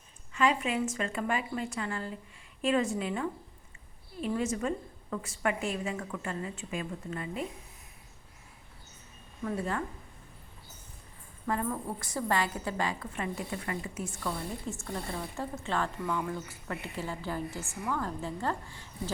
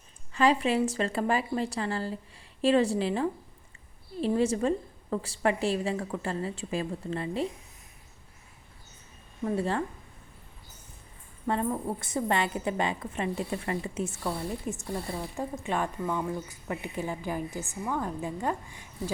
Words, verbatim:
Hi friends, welcome back my channel. ఈరోజు నేను invisible hooks పట్టి ఏ విధంగా కుట్టాలని చూపించబోతున్నా అండి. ముందుగా మనము హుక్స్ బ్యాక్ అయితే బ్యాక్, ఫ్రంట్ అయితే ఫ్రంట్ తీసుకోవాలి. తీసుకున్న తర్వాత ఒక క్లాత్ మామూలు హుక్స్ పట్టికి ఎలా జాయింట్ చేస్తామో ఆ విధంగా